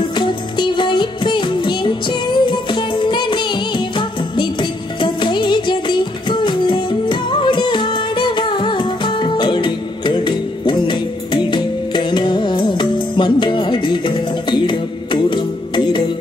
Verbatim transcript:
மன்றாடிட இழப்புறம் விரல்